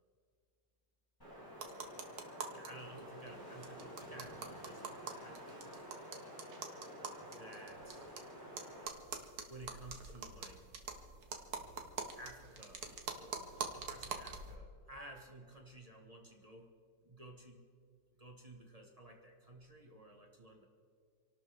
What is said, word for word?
When it comes to like Africa, Africa, I have some countries I want to go go to go to because I like that country or I like to learn